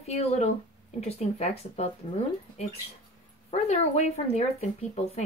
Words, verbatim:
A few little interesting facts about the moon. It's further away from the Earth than people think.